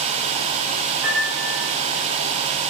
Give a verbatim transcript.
(no speech)